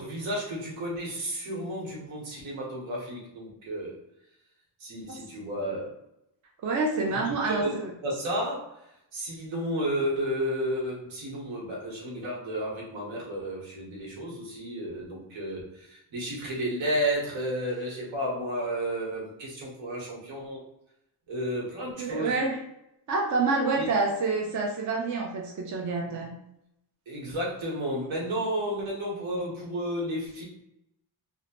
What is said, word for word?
Visage que tu connais sûrement du monde cinématographique, donc heu, si si tu vois, heu, Ouais, c'est en tout marrant. cas, Alors, c'est tu as ça. Sinon, heu heu, sinon, heu, bah, je regarde avec ma mère, heu, je fais des choses aussi, heu, donc heu, déchiffrer les lettres, heu, je sais pas moi, heu, question pour un champion, heu, plein de ouais, choses. ouais. Ah, pas mal. Ouais, t'as assez, c'est assez varié en fait ce que tu regardes. Exactement. Maintenant maintenant pour, heu, pour, heu, les films